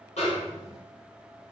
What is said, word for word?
(no speech)